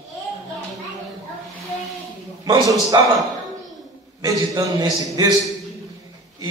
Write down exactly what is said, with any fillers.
Irmãos, eu estava meditando nesse texto